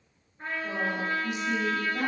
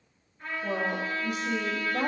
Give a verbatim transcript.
Well, you see, that